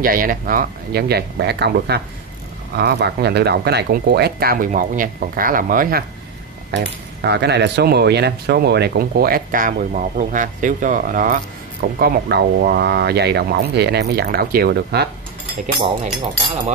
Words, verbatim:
vậy nha nè, đó giống vậy, bẻ cong được ha. Đó, và công nhận tự động, cái này cũng của ét ca mười một nha, còn khá là mới ha. Đây. Rồi cái này là số mười nha nè, số mười này cũng của ét ca mười một luôn ha, xíu cho đó cũng có một đầu dày đầu mỏng thì anh em mới dặn đảo chiều được hết. Thì cái bộ này cũng còn khá là mới.